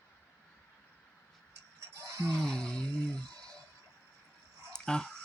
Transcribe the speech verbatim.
อืมอ่ะ